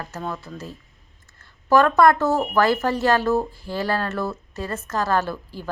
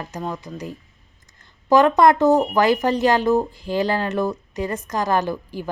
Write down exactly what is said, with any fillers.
అర్థమవుతుంది. పొరపాటు, వైఫల్యాలు, హేళనలు, తిరస్కారాలు ఇవ